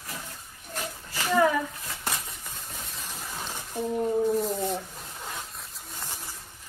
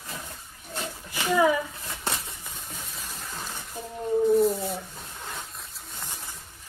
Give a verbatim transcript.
자. 오.